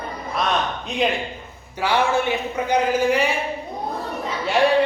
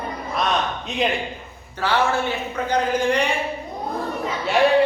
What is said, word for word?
ಹಾ ಈಗ ಹೇಳಿ, ದ್ರಾವಣದಲ್ಲಿ ಎಷ್ಟು ಪ್ರಕಾರಗಳಿದಾವೆ? ಯಾವ್ಯಾವ